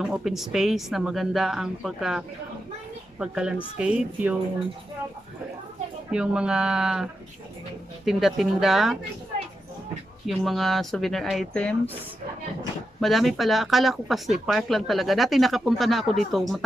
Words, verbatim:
open space na maganda ang pagka pagka-landscape, yung yung mga tinda-tinda, yung mga souvenir items. Madami pala. Akala ko kasi park lang talaga. Dati nakapunta na ako dito.